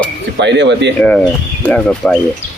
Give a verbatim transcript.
สิไปเด้อว่าติเออแล้วก็ไป